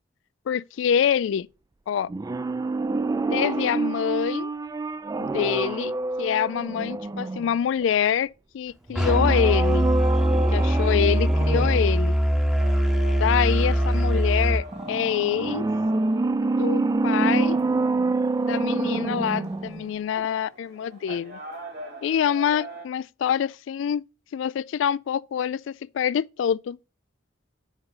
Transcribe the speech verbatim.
Porque ele, ó, teve a mãe dele, que é uma mãe, tipo assim, uma mulher que criou ele, que achou ele e criou ele. Daí essa mulher é ex do pai da menina lá, da menina irmã dele. E é uma, uma história assim, se você tirar um pouco o olho, você se perde todo.